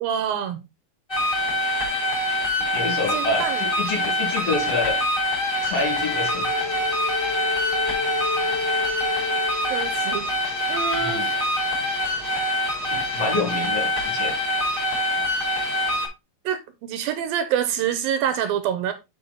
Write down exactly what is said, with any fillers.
와. 그래서 아,一句一句歌词猜一句歌词。歌词。嗯。蛮有名的以前。这你确定这个歌词是大家都懂的？